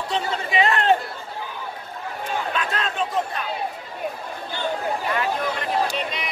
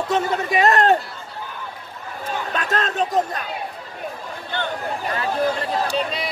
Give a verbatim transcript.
Dukung seperti bakar dukungnya.